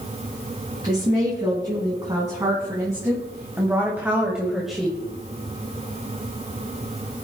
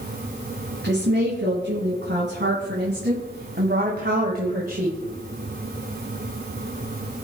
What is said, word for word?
Dismay filled Julia Cloud's heart for an instant and brought a pallor to her cheek.